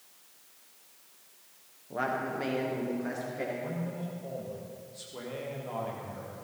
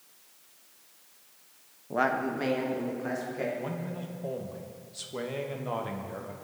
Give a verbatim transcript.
Like man in the classification. Sweating and nodding.